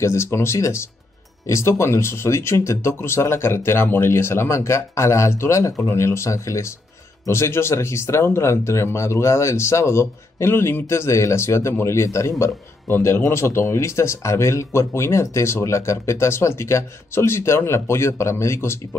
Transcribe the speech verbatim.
características desconocidas. Esto cuando el susodicho intentó cruzar la carretera Morelia-Salamanca a la altura de la colonia Los Ángeles. Los hechos se registraron durante la madrugada del sábado en los límites de la ciudad de Morelia de Tarímbaro, donde algunos automovilistas, al ver el cuerpo inerte sobre la carpeta asfáltica, solicitaron el apoyo de paramédicos y policías.